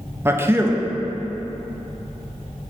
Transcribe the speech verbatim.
Aquilo